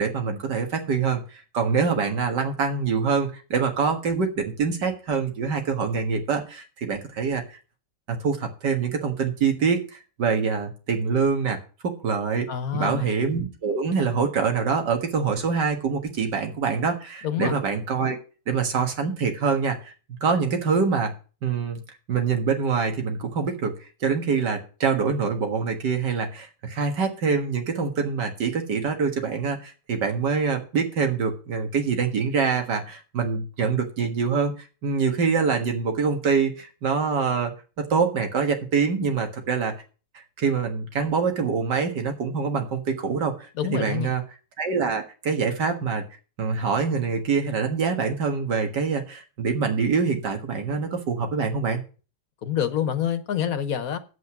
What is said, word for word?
để mà mình có thể phát huy hơn. Còn nếu mà bạn, à, lăn tăn nhiều hơn để mà có cái quyết định chính xác hơn giữa hai cơ hội nghề nghiệp á, thì bạn có thể, a, à, thu thập thêm những cái thông tin chi tiết về, à, tiền lương nè, phúc lợi, bảo Ờ. hiểm, thưởng hay là hỗ trợ nào đó ở cái cơ hội số hai của một cái chị bạn của bạn đó, Đúng để rồi. mà bạn coi, để mà so sánh thiệt hơn nha. Có những cái thứ mà, ừm, mình nhìn bên ngoài thì mình cũng không biết được, cho đến khi là trao đổi nội bộ này kia, hay là, à, khai thác thêm những cái thông tin mà chỉ có chị đó đưa cho bạn á, thì bạn mới, a, biết thêm được, ờ, cái gì đang diễn ra và mình nhận được gì nhiều hơn. Ừm, nhiều khi á là nhìn một cái công ty nó, ơ, nó tốt nè, có danh tiếng, nhưng mà thực ra là khi mà mình gắn bó với cái bộ máy thì nó cũng hông có bằng công ty cũ đâu. Thế Đúng thì rồi đó bạn, nha. a, thấy là cái giải pháp mà, ờ, hỏi người này người kia hay là đánh giá bản thân về cái, a, điểm mạnh, điểm yếu hiện tại của bạn á, nó có phù hợp với bạn hông bạn? Cũng được luôn bạn ơi. Có nghĩa là bây giờ á